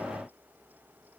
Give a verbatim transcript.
(no speech)